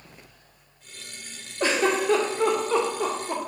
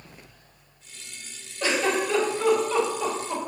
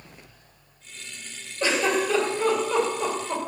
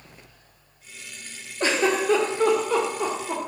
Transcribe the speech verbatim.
(no speech)